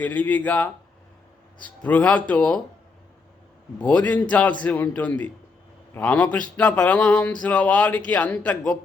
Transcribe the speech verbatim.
తెలివిగా స్పృహతో బోధించాల్సి ఉంటుంది. రామకృష్ణ పరమహంసుల వారికి అంత గొప్ప